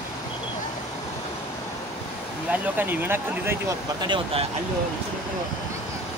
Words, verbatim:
ಈಗ ಅಲ್ಲಿ ಹೋಗಿ ನೀವು ವಿನಾಕ್ ನಿಜ ಐತಿ ಇವತ್ತು ಬರ್ತಡೇ ಹೋಗ್ತಾ ಅಲ್ಲಿ